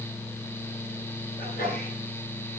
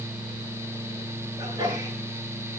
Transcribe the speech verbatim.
(no speech)